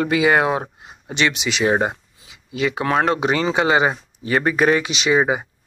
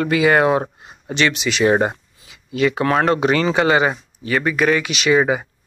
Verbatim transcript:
भी है और अजीब सी शेड है। ये कमांडो ग्रीन कलर है, ये भी ग्रे की शेड है।